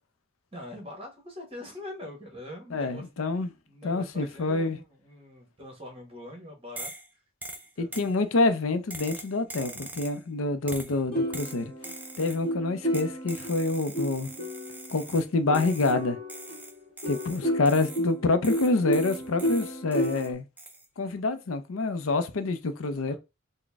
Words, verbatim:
Não, é barato com certeza não é não, cara. É, então, então assim, foi... Um transforme ambulante, uma barata. E tem muito evento dentro do hotel, porque do, do, do, do cruzeiro. Teve um que eu não esqueço, que foi o, o concurso de barrigada. Tipo, os caras do próprio cruzeiro, os próprios é, convidados não, como é? Os hóspedes do cruzeiro.